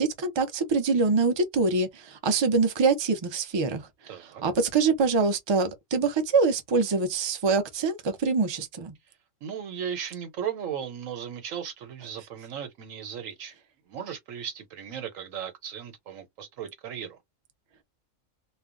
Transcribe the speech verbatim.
контакт с определенной аудиторией, особенно в креативных сферах. А Так. подскажи, пожалуйста, ты бы хотела использовать свой акцент как преимущество? Ну, я еще не пробовал, но замечал, что люди запоминают меня из-за речи. Можешь привести примеры, когда акцент помог построить карьеру?